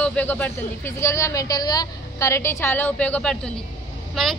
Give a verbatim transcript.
ఉపయోగపడుతుంది. ఫిజికల్గా మెంటల్గా కరాటే చాలా ఉపయోగపడుతుంది. మనం